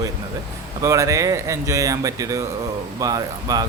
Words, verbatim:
വരുന്നത്. അപ്പോൾ വളരെ എൻജോയ് ചെയ്യാൻ പറ്റിയൊരു ഭാഗം